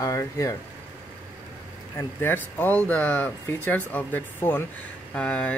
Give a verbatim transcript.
are here. And that's all the features of that phone. uh,